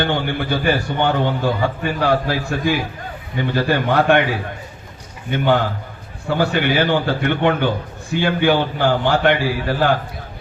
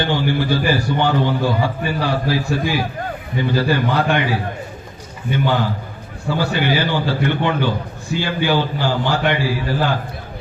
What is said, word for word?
ನಿಮ್ಮ ಜೊತೆ ಸುಮಾರು ಒಂದು ಹತ್ತರಿಂದ ಹದಿನೈದು ಸತಿ ನಿಮ್ಮ ಜೊತೆ ಮಾತಾಡಿ ನಿಮ್ಮ ಸಮಸ್ಯೆಗಳು ಏನು ಅಂತ ತಿಳ್ಕೊಂಡು ಸಿಎಂ ಡಿ ಅವ್ರನ್ನ ಮಾತಾಡಿ ಇದೆಲ್ಲ